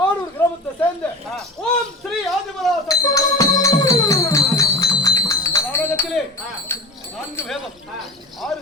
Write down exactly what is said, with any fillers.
ஆடூர் கிராமத்தை சேர்ந்த ஓம் ஸ்ரீ ஆதிபராசக்தி நாடகத்திலே நான்கு வேதம் ஆறு